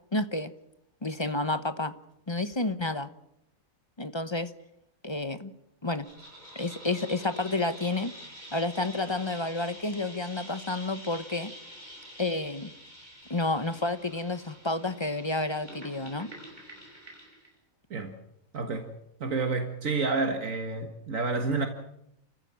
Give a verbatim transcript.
No es que dice mamá, papá, no dicen nada. Entonces, eh, bueno, es, es, esa parte la tiene. Ahora están tratando de evaluar qué es lo que anda pasando porque eh, no, no fue adquiriendo esas pautas que debería haber adquirido, ¿no? Bien, ok, ok, ok. Sí, a ver, eh, la evaluación de la